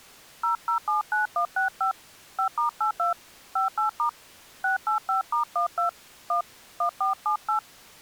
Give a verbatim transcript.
(no speech)